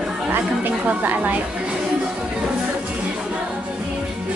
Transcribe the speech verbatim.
that I can think of that I like.